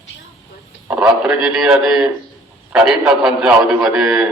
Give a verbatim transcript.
रात्र गेली आणि काही तासांच्या अवधीमध्ये